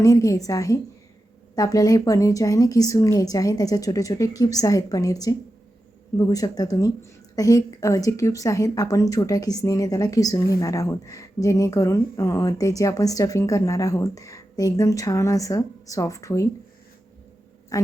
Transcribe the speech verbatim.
पनीर घ्यायचं आहे. तर आपल्याला हे पनीर जे आहे ना किसून घ्यायचे आहे. त्याच्यात छोटे छोटे क्यूब्स आहेत पनीरचे, बघू शकता तुम्ही. तर हे जे क्यूब्स आहेत आपण छोट्या खिसणीने त्याला खिसून घेणार आहोत, जेणेकरून ते जे आपण स्टफिंग करणार आहोत ते एकदम छान असं सॉफ्ट होईल.